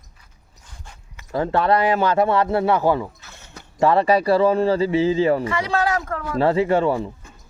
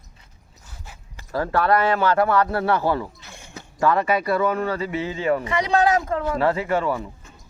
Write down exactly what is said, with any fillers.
અને તારા અહીંયા માથામાં હાથ નથી નાખવાનો, તારે કાંઈ કરવાનું નથી, બેસી રહેવાનું, ખાલી મારે આમ કરવાનું નથી કરવાનું.